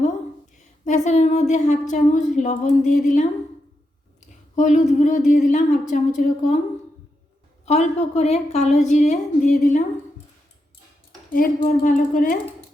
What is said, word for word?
বেসনের মধ্যে হাফ চামচ লবণ দিয়ে দিলাম, হলুদ গুঁড়ো দিয়ে দিলাম হাফ চামচেরও কম, অল্প করে কালো জিরে দিয়ে দিলাম। এরপর ভালো করে